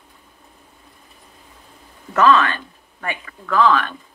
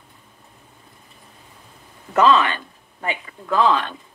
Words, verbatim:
gone, like gone.